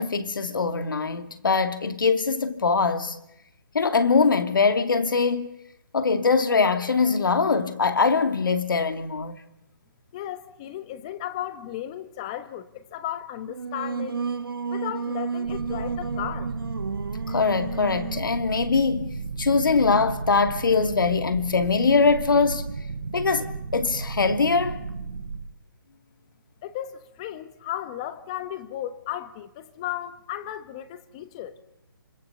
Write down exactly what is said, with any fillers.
fix us overnight, but it gives us the pause, you know, a moment where we can say, okay, this reaction is loud. I, I don't live there anymore. Yes, healing isn't about blaming childhood, it's about understanding without letting it drive the car. Correct, correct. And maybe choosing love that feels very unfamiliar at first because it's healthier. It is strange how love can be both our deepest wound and our greatest teacher.